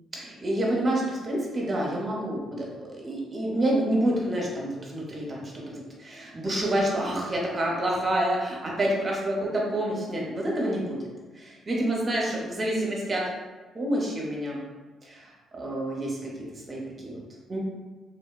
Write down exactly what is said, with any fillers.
И я понимаю, что, в принципе, да, я могу. Вот, э, и и у меня не будет, знаешь, там вот внутри там что-то вот бушевать, что: "Ах, я такая плохая, опять прошу какую-то помощь". Нет, вот этого не будет. Видимо, знаешь, в зависимости от помощи у меня, э, есть какие-то свои такие вот, м